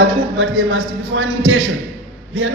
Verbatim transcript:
But they must be for an intention.